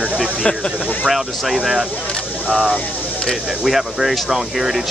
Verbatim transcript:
fifty years. We're proud to say that. Uh, it, we have a very strong heritage